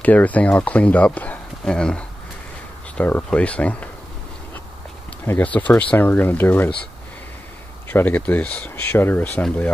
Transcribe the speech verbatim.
Get everything all cleaned up and start replacing. I guess the first thing we're going to do is try to get this shutter assembly out.